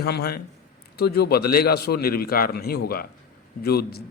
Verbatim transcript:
हम हैं, तो जो बदलेगा सो निर्विकार नहीं होगा। जो